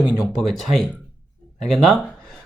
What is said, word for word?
용법의 차이. 알겠나?